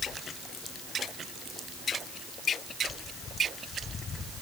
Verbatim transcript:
(no speech)